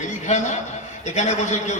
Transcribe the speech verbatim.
বিড়ি খায় না, এখানে বসে কেউ